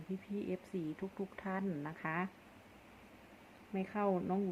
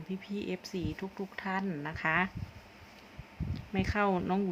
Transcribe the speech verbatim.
พี่พี่ เอฟ ซี ทุกๆท่านนะคะไม่เข้าน้อง